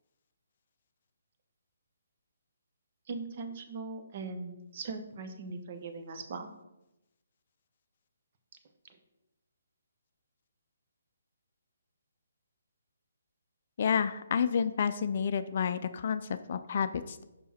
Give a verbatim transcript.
Intentional and surprisingly forgiving as well. Yeah, I've been fascinated by the concept of habits